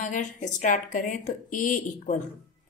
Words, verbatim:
अगर स्टार्ट करें तो ए इक्वल